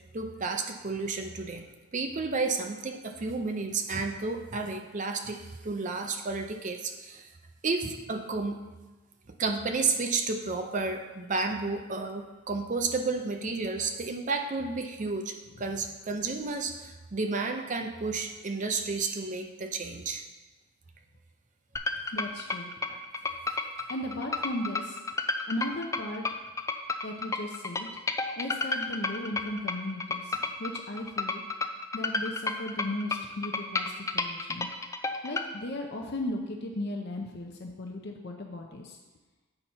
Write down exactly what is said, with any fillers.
to plastic pollution today. People buy something a few minutes and throw away plastic to last for decades. If a com- company switch to proper bamboo or compostable materials, the impact would be huge. Cons- consumers' demand can push industries to make the change. That's true. And apart from this, another part that you just said is that the low income communities, which I feel that they suffer the most due to plastic pollution. Like they are often located near landfills and polluted water bodies.